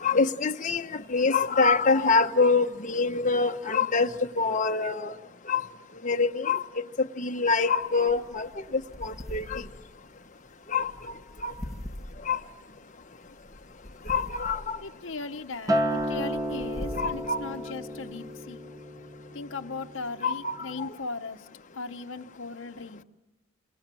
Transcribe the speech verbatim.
especially in the place that uh, have uh, been uh, untouched for uh, millennia. It's a feel like uh, having responsibility. It really does. It really is, and it's not just a deep sea. Think about a re- rainforest or even coral reef.